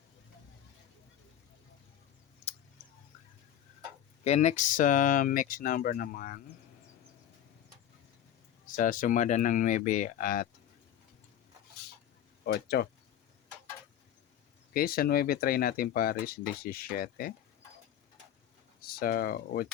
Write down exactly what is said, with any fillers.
Okay, next uh, mix number naman sa sumada ng nine at eight. Okay, sa nine try natin pares seventeen. Sa eight